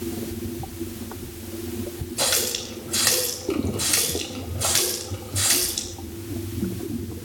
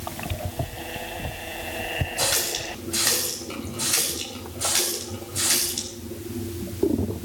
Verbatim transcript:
(no speech)